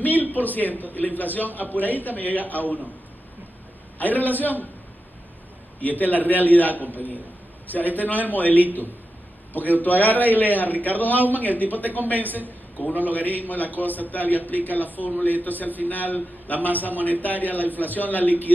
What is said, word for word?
mil por ciento, y la inflación apuradita me llega a uno. ¿Hay relación? Y esta es la realidad, compañero. O sea, este no es el modelito. Porque tú agarras y lees a Ricardo Hauman y el tipo te convence con unos logaritmos, la cosa tal, y explica la fórmula, y entonces al final la masa monetaria, la inflación, la liquidez.